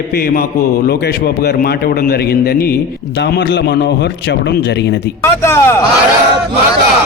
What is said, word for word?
చెప్పి మాకు లోకేష్ బాబు గారు మాట ఇవ్వడం జరిగిందని దామర్ల మనోహర్ చెప్పడం జరిగినది.